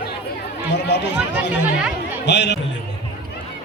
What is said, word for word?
મારા બાબુ ભાઈ